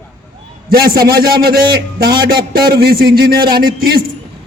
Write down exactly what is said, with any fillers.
ज्या समाजामध्ये दहा डॉक्टर, वीस इंजिनियर आणि तीस